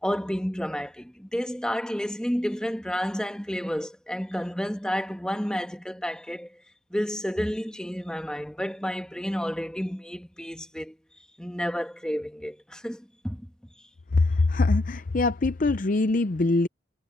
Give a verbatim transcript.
or being dramatic. They start listening different brands and flavors and convinced that one magical packet will suddenly change my mind. But my brain already made peace with never craving it. Yeah, people really believe.